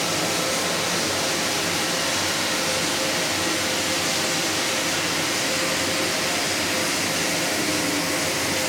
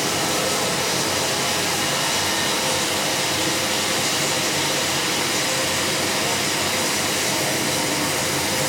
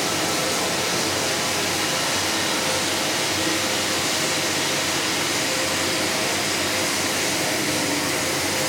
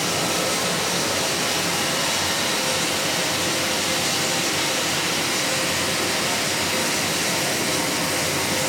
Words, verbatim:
(no speech)